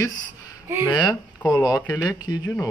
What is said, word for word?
né? Coloca ele aqui de novo.